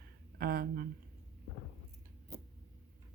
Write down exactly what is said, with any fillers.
Um,